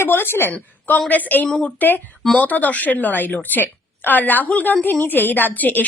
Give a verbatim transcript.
বলেছিলেন কংগ্রেস এই মুহূর্তে মতাদর্শের লড়াই লড়ছে আর রাহুল গান্ধী নিজেই রাজ্যে